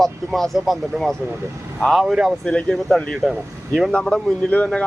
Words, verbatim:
പത്ത് മാസം പന്ത്രണ്ട് മാസം കൊണ്ട് ആ ഒരു അവസ്ഥയിലേക്ക് തള്ളിയിട്ടാണ്. ഈവൻ നമ്മുടെ മുന്നിൽ തന്നെ